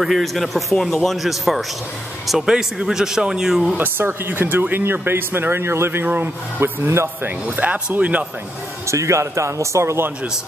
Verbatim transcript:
Here he's going to perform the lunges first. So basically we're just showing you a circuit you can do in your basement or in your living room with nothing, with absolutely nothing. So you got it, Don. We'll start with lunges.